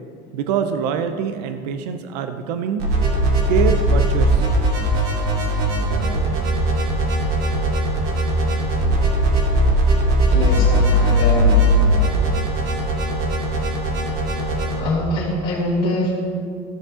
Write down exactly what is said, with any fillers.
because loyalty and patience are becoming scarce virtues.